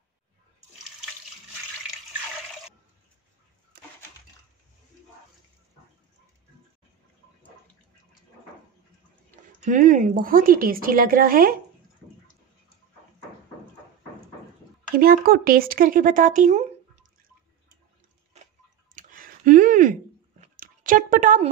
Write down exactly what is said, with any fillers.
हम्म बहुत ही टेस्टी लग रहा है। ये मैं आपको टेस्ट करके बताती हूँ। हम्म चटपटा